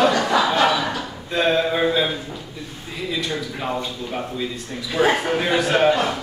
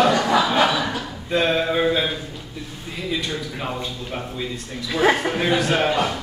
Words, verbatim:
the, or, um, in terms of knowledgeable about the way these things work. So there's uh,